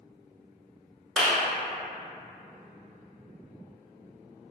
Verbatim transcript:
(no speech)